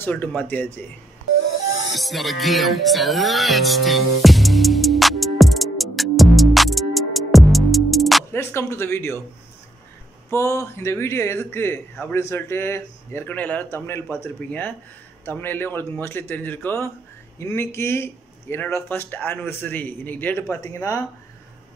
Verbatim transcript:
சொல்லிட்டு மாத்தியாச்சு. It's not a game, it's a rich thing. Let's come to the video. இப்போ இந்த video எதுக்கு அப்படின்னு சொல்லிட்டு ஏற்கனவே எல்லாரும் தம்ப்நெயில் பார்த்துருப்பீங்க. தம்ப்நெயிலே உங்களுக்கு மோஸ்ட்லி தெரிஞ்சிருக்கும். இன்றைக்கி என்னோடய ஃபஸ்ட் ஆனிவர்சரி. இன்றைக்கி டேட்டு பார்த்தீங்கன்னா